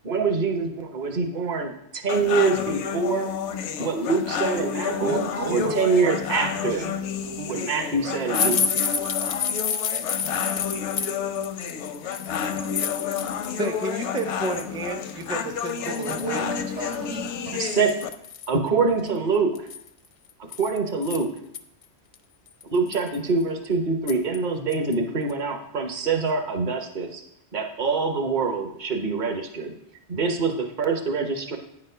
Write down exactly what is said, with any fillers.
When was Jesus born? Was he born ten years before what Luke said in Luke, or, or ten years after what Matthew said in Luke? So can you say the point again? You got the said, according to Luke, according to Luke, Luke chapter two, verse two through three, in those days a decree went out from Caesar Augustus that all the world should be registered. This was the first registration